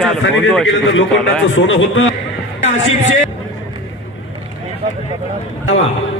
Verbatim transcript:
लोखंडाचं सोनं होतं.